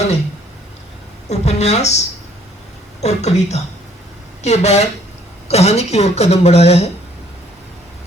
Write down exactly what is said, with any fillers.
ने उपन्यास और कविता के बाद कहानी की ओर कदम बढ़ाया है।